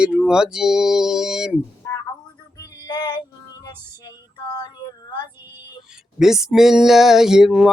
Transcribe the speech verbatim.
الرجيم أعوذ بالله من الشيطان الرجيم بسم الله الرحمن